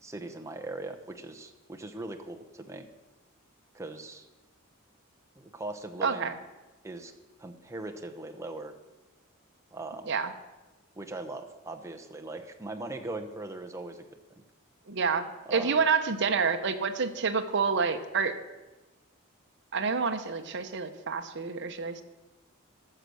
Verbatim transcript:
cities in my area, which is which is really cool to me, because the cost of living okay. is comparatively lower. Um, yeah. Which I love, obviously. Like, my money going further is always a good thing. Yeah. Um, if you went out to dinner, like, what's a typical, like, or I don't even want to say, like, should I say, like, fast food, or should I